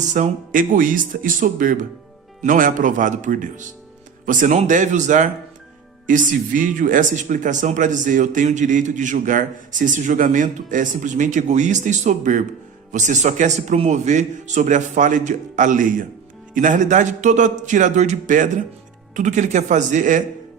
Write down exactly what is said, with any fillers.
ação egoísta e soberba. Não é aprovado por Deus. Você não deve usar esse vídeo, essa explicação para dizer eu tenho o direito de julgar, se esse julgamento é simplesmente egoísta e soberbo. Você só quer se promover sobre a falha de alheia. E na realidade todo atirador de pedra, tudo que ele quer fazer é